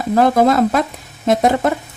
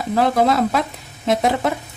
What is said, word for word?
nol koma empat meter per